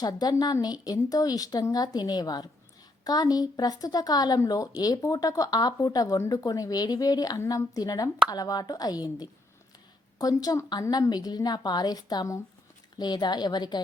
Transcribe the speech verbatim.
చద్దన్నాన్ని ఎంతో ఇష్టంగా తినేవారు. కానీ ప్రస్తుత కాలంలో ఏ పూటకు ఆ పూట వండుకొని వేడివేడి అన్నం తినడం అలవాటు అయ్యింది. కొంచెం అన్నం మిగిలినా పారేస్తాము, లేదా ఎవరికైనా